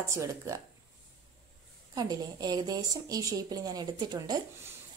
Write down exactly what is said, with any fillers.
വരച്ചു എടുക്കുക. കണ്ടില്ലേ, ഏകദേശം ഈ ഷേപ്പിൽ ഞാൻ എടുത്തിട്ടുണ്ട്.